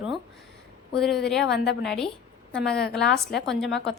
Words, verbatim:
உதிரி உதிரியாக வந்த பின்னாடி நம்ம லாஸ்ட்டில் கொஞ்சமாக கொத்த